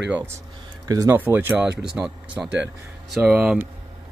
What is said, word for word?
volts because it's not fully charged, but it's not it's not dead. So um,